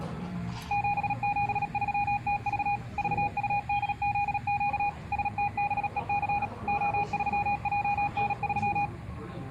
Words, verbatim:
(no speech)